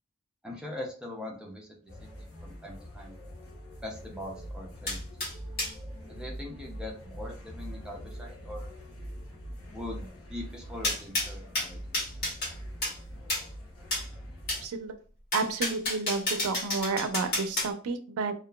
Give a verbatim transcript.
I'm sure I still want to visit the city from time to time, festivals or trades. Do you think you get bored living in the countryside, or would the peaceful routine still excite you? Absol- Absolutely love to talk more about this topic, but